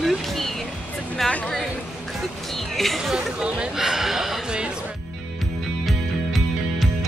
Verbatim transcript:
Cookie. It's a macaroon cookie.